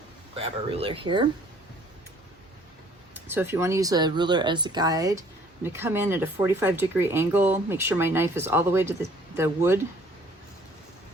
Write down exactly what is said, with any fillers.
grab a ruler here. So if you want to use a ruler as a guide, I'm going to come in at a forty-five degree angle, make sure my knife is all the way to the, the wood.